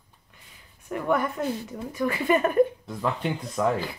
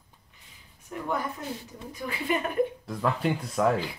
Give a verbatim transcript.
So what happened? Do you want to talk about it? There's nothing to say.